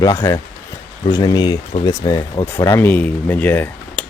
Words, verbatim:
blachę różnymi, powiedzmy, otworami i będzie